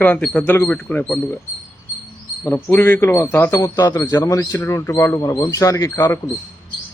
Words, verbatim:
సంక్రాంతి పెద్దలకు పెట్టుకునే పండుగ. మన పూర్వీకులు, మన తాత ముత్తాతలు జన్మనిచ్చినటువంటి వాళ్ళు, మన వంశానికి కారకులు.